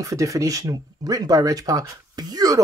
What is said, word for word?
for definition, written by Reg Park. Beautiful.